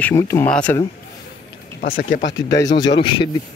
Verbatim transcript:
Muito massa, viu? Passa aqui a partir de dez, onze horas um cheiro de